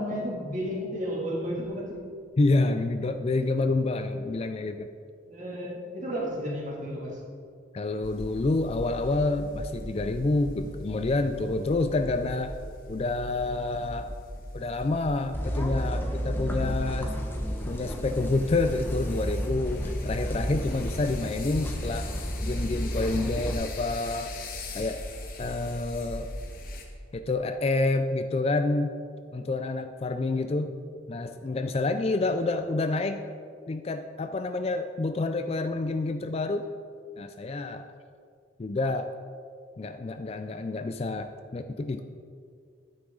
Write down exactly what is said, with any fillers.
Iya, gitu. Dari lumba-lumba bilangnya gitu. Kalau dulu awal-awal masih tiga ribu, kemudian turun terus kan karena udah udah lama itunya kita punya punya spek komputer terus turun dua ribu. Terakhir-terakhir cuma bisa dimainin setelah game-game point blank apa kayak eh, itu R M gitu kan untuk anak-anak farming gitu. Nah, nggak bisa lagi udah udah udah naik tingkat apa namanya kebutuhan requirement game-game terbaru. Nah, saya juga nggak nggak nggak nggak nggak bisa ikut